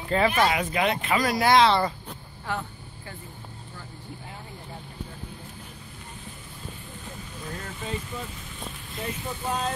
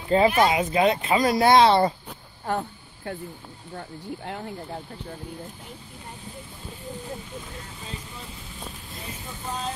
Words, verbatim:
Grandpa's got it coming now. Oh, because he brought the Jeep. I don't think I got a picture of it either. Facebook, Facebook Live.